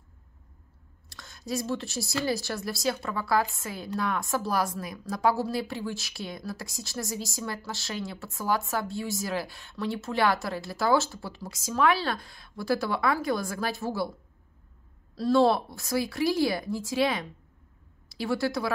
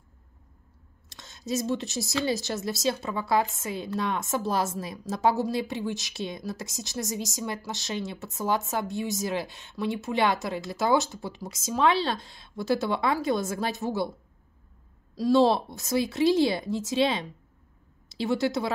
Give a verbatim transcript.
Здесь будет очень сильно сейчас для всех провокаций на соблазны, на пагубные привычки, на токсично зависимые отношения, подсылаться абьюзеры, манипуляторы, для того, чтобы вот максимально вот этого ангела загнать в угол. Но свои крылья не теряем. И вот этого